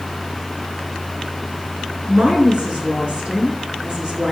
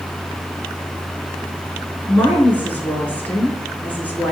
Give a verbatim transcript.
My Missus Ralston, Missus